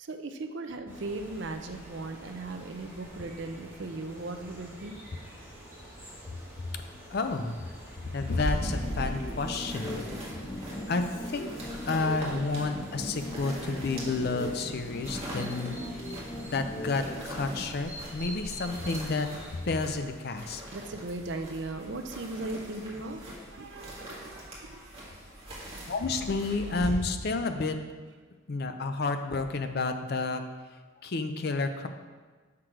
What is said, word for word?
So, if you could have wave a magic wand and have any book written for you, what would it be? Oh, that's a fun question. I think I want a sequel to the beloved series then that got cut short. Maybe something that fails in the cast. That's a great idea. What series are you thinking of? Honestly, I'm still a bit you know, uh, heartbroken about the King Killer